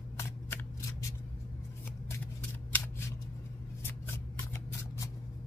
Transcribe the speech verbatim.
(no speech)